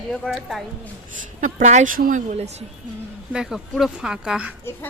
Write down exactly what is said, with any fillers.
Video করার time নেই না, প্রায় সময় বলেছি। দেখো পুরো ফাঁকা। এখানে